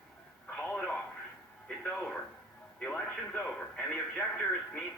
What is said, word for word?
Call it off. It's over. The election's over, and the objectors need